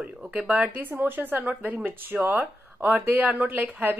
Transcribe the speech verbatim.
Okay, but these emotions are not very mature, or they are not like having